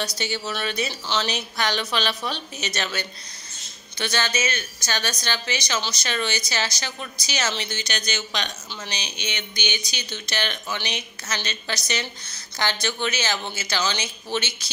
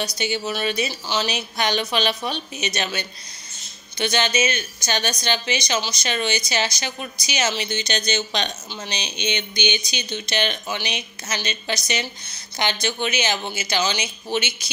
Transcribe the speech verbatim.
দশ থেকে পনেরো দিন অনেক ভালো ফলাফল পেয়ে যাবেন। তো যাদের সাদা স্রাপে সমস্যা রয়েছে আশা করছি আমি দুইটা যে মানে এ দিয়েছি দুইটার অনেক হান্ড্রেড পারসেন্ট কার্যকরী এবং এটা অনেক পরীক্ষিত।